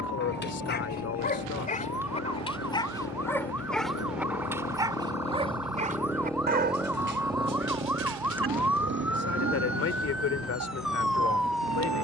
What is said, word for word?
colour of the sky and all this stuff. Decided that it might be a good investment after all. Maybe.